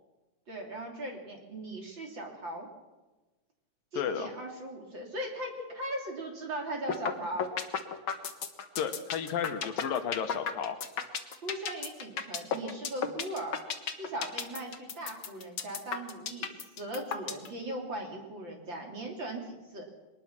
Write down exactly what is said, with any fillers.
对，然后这里面你是小桃，今年二十五岁，所以他一开始就知道他叫小桃。对，他一开始就知道他叫小桃。出生于锦城，你是个孤儿，自小被卖去大户人家当奴役，死了主人便又换一户人家，连转几次。